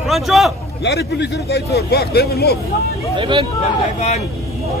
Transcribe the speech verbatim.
Franco! La République zit uit hoor, wacht, even los. Even, wacht even.